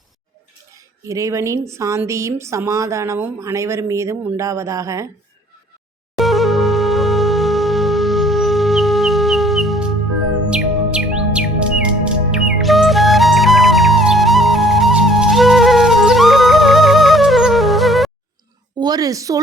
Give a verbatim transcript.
இறைவனின் சாந்தியும் சமாதானமும் அனைவர் மீதும் உண்டாவதாக. ஒரு சொல்